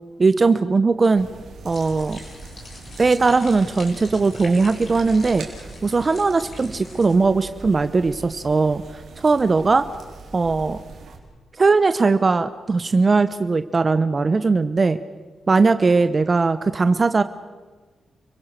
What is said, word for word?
일정 부분 혹은 어, 때에 따라서는 전체적으로 동의하기도 하는데 우선 하나하나씩 좀 짚고 넘어가고 싶은 말들이 있었어. 처음에 너가 어, 표현의 자유가 더 중요할 수도 있다라는 말을 해줬는데 만약에 내가 그 당사자